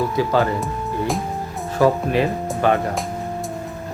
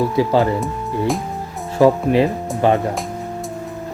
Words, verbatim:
বলতে পারেন এই স্বপ্নের বাগান।